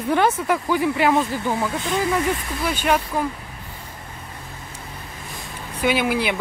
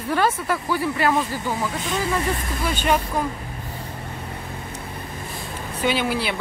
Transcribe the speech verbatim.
Раз вот так ходим прямо возле дома, который на детскую площадку. Сегодня мы не были.